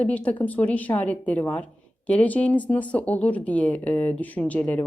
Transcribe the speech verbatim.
Bir takım soru işaretleri var. Geleceğiniz nasıl olur diye e, düşünceleri var.